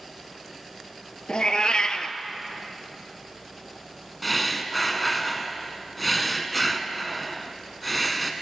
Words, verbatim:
(no speech)